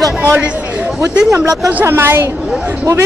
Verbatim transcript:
Buti yang belakang sama